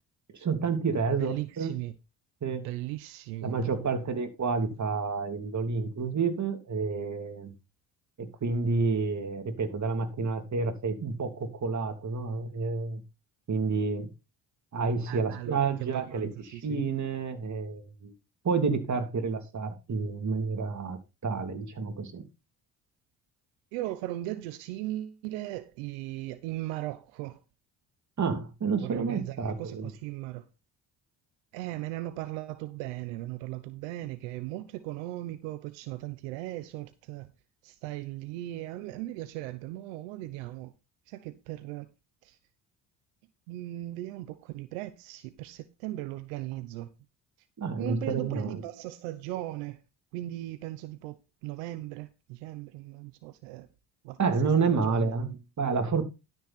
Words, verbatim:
Ci sono tanti resort, bellissimi, eh, la bellissimi. maggior parte dei quali fa il all inclusive e, e quindi, ripeto, dalla mattina alla sera sei un po' coccolato, no? Eh, quindi hai sia Ah, la bello, che spiaggia che le vacanza, sì, sì. piscine, e puoi dedicarti a rilassarti in maniera totale, diciamo così. Io volevo fare un viaggio simile i- in Marocco. Ah, non Vorrei sono mai organizzare una stato cosa lì. così in Marocco. Eh, me ne hanno parlato bene, me ne hanno parlato bene, che è molto economico, poi ci sono tanti resort, stai lì, a me, a me piacerebbe, mo, mo vediamo. Sa che per... mm, vediamo un po' con i prezzi, per settembre lo organizzo. Ah, In non un periodo sarebbe pure di male. bassa stagione, quindi penso tipo novembre, dicembre, non so se Eh, non è vacanze male. eh. estival. Beh, la for-